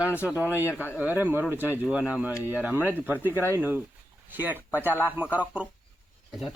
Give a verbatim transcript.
ત્રણસો ટોલો યાર, અરે મરોડ ચાય જોવા ના મળે યાર, હમણાં જ ભરતી કરાવી ને શેઠ પચાસ લાખ માં કરો પ્રૂફ.